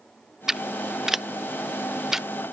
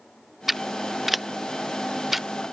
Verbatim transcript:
(no speech)